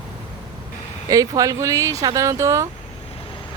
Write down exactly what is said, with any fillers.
এই ফলগুলি সাধারণত